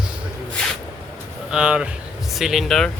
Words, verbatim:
আর cylinder